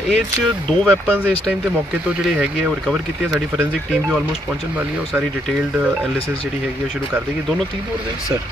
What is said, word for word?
ਇਹ 'ਚ ਦੋ ਵੈਪਨਸ ਇਸ ਟਾਈਮ ਤੇ ਮੌਕੇ ਤੋਂ ਜਿਹੜੇ ਹੈਗੇ ਉਹ ਰਿਕਵਰ ਕੀਤੇ। ਸਾਡੀ ਫੋਰੈਂਸਿਕ ਟੀਮ ਵੀ ਆਲਮੋਸਟ ਪਹੁੰਚਣ ਵਾਲੀ ਹੈ। ਉਹ ਸਾਰੀ ਡਿਟੇਲਡ ਐਨਾਲਿਸਿਸ ਜਿਹੜੀ ਹੈਗੀ ਉਹ ਸ਼ੁਰੂ ਕਰ ਦੇਗੀ। ਦੋਨੋਂ ਤੀਹ ਬੋਰ ਦੇ ਸਰ।